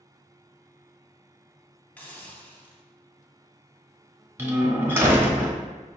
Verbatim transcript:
(no speech)